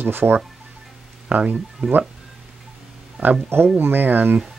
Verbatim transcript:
before. I mean, what? I, oh man,